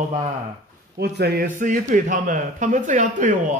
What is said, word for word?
好吧，我真也是一对他们，他们这样对我。